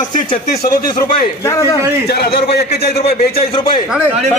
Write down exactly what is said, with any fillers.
छत्तीस सदोतीस रुपये चार हजार रुपये एक्केचाळीस रुपये बेचाळीस रुपये